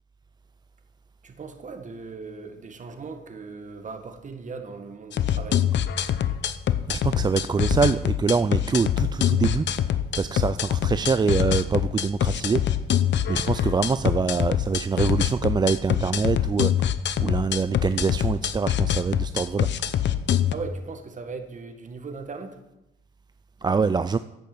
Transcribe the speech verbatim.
Tu penses quoi de, des changements que va apporter l'I A dans le monde du travail? Je pense que ça va être colossal et que là on est que au tout tout tout début parce que ça reste encore très cher et euh, pas beaucoup démocratisé. Mais je pense que vraiment ça va, ça va être une révolution comme elle a été Internet ou, euh, ou la, la mécanisation, et cetera. Je pense que ça va être de cet ordre-là. Ah ouais, tu penses que ça va être du, du niveau d'Internet? Ah ouais, largement.